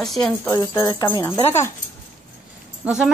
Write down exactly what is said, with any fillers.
Siento y ustedes caminan. Ven acá. No se me